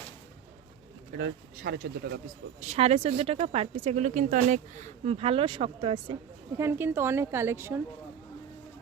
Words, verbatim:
এটা সাড়ে চোদ্দো টাকা পিস পড়বে, সাড়ে চোদ্দো টাকা পার পিস। এগুলো কিন্তু অনেক ভালো শক্ত আছে। এখানে কিন্তু অনেক কালেকশন।